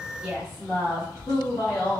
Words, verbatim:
Yes, love, who by all